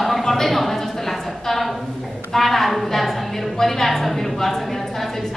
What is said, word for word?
पर्दैन होला जस्तो लाग्छ। तर बाधाहरू हुँदा छन्, मेरो परिवार छ, मेरो घर छ, मेरो छोराछोरी छ।